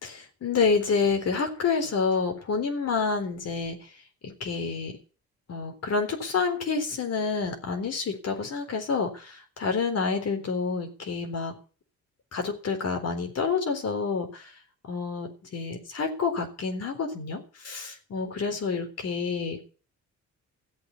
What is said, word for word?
근데 이제 그 학교에서 본인만 인제 이렇게 어 그런 특수한 케이스는 아닐 수 있다고 생각해서 다른 아이들도 이렇게 막 가족들과 많이 떨어져서 어 이제 살 것 같긴 하거든요. 어 그래서 이렇게